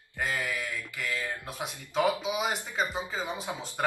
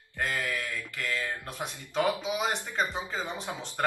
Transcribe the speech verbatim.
eh, que nos facilitó todo este cartón que les vamos a mostrar.